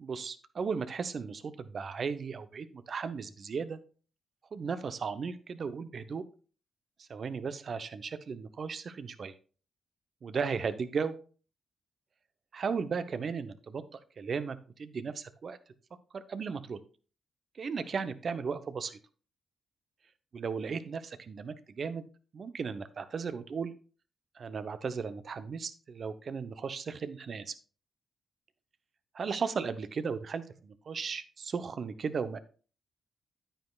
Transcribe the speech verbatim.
بص، أول ما تحس إن صوتك بقى عالي أو بقيت متحمس بزيادة، خد نفس عميق كده وقول بهدوء: ثواني بس عشان شكل النقاش سخن شوية، وده هيهدي الجو. حاول بقى كمان إنك تبطأ كلامك وتدي نفسك وقت تفكر قبل ما ترد، كأنك يعني بتعمل وقفة بسيطة. ولو لقيت نفسك اندمجت جامد، ممكن إنك تعتذر وتقول: أنا بعتذر أنا اتحمست، لو كان النقاش سخن أنا آسف. هل حصل قبل كده ودخلت في نقاش سخن كده وما